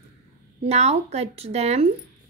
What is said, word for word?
Now cut them.